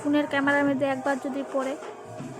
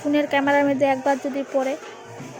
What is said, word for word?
ফোনের ক্যামেরার মধ্যে একবার যদি পড়ে